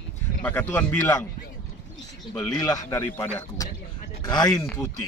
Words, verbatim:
Maka Tuhan bilang, belilah daripadaku kain putih